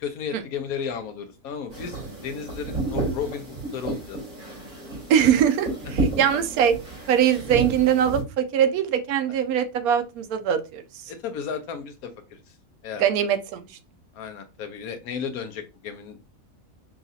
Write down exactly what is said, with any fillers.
kötü niyetli gemileri yağmalıyoruz, tamam mı? Biz denizlerin no Robin Hood'ları olacağız. Yalnız şey, parayı zenginden alıp fakire değil de kendi mürettebatımıza dağıtıyoruz. E tabi zaten biz de fakiriz. Eğer... Ganimet sonuçta. Aynen tabii. Ne, neyle dönecek bu geminin